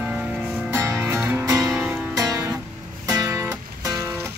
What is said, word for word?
(no speech)